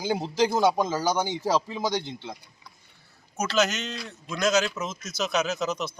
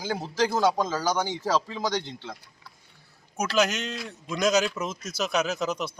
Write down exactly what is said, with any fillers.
चांगले मुद्दे घेऊन आपण लढलात आणि इथे अपीलमध्ये जिंकलात. कुठलाही गुन्हेगारी प्रवृत्तीचं कार्य करत असताना